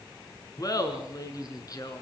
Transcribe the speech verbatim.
Well, ladies and gentlemen,